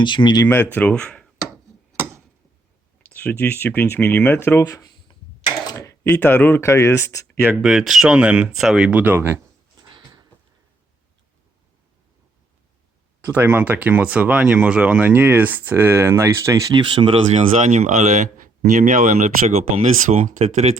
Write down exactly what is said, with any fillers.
pięć milimetrów. trzydzieści pięć milimetrów. I ta rurka jest jakby trzonem całej budowy. Tutaj mam takie mocowanie, może one nie jest e, najszczęśliwszym rozwiązaniem, ale nie miałem lepszego pomysłu. Te trytki